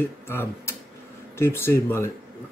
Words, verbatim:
um, deep sea mullet.